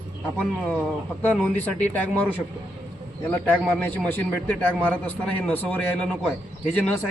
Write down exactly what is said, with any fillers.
आपण फक्त नोंदीसाठी टॅग मारू शकतो. याला टॅग मारण्याची मशीन भेटते. टॅग मारत असताना हे नसावर यायला नको आहे. हे जे नस आहे